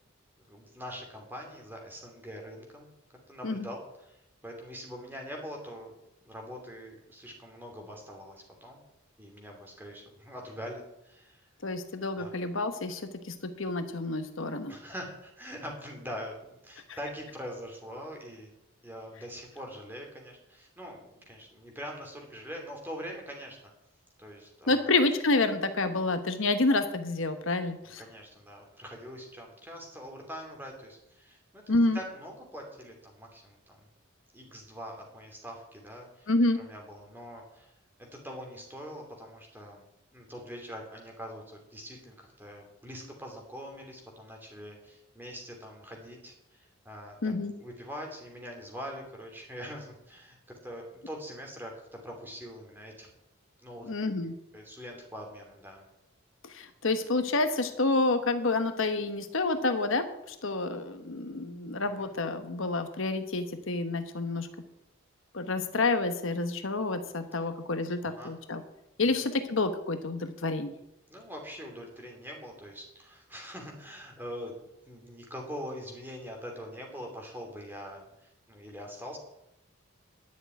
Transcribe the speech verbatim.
в нашей компании за эс эн гэ рынком как-то Мгм. наблюдал. Поэтому если бы меня не было, то работы слишком много бы оставалось потом, и меня бы, скорее всего, отругали. То есть ты долго Да. колебался и все-таки ступил на темную сторону. Да, так и произошло, и я до сих пор жалею, конечно. Ну, конечно, не прям настолько жалею, но в то время, конечно. То есть, Ну, это а, привычка, наверное, такая была. Ты же не один раз так сделал, правильно? конечно, да, приходилось чем часто овертайм брать, то есть, ну, это не Мгм. так много платили, там, максимум, там, икс два от моей ставки, да, которая у Мгм. меня была, но это того не стоило, потому что м, тот вечер а- они, оказывается, действительно как-то близко познакомились, потом начали вместе там ходить, а, так, Мгм. выпивать, и меня не звали, короче, я как-то тот семестр я как-то пропустил именно этих новых таких Мгм. э, студентов по обмену, да. То есть получается, что как бы оно-то и не стоило того, да, что, м, работа была в приоритете, ты начал немножко расстраиваться и разочаровываться от того, какой результат Ага. получал? Или все таки было какое-то удовлетворение? Ну, вообще удовлетворения не было, то есть э, никакого извинения от этого не было. Пошел бы я, ну, или остался